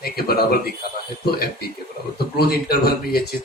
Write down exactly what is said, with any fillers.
ए के बराबर दिखाना है तो एफ बी के बराबर, तो क्लोज इंटरवल में ये चीज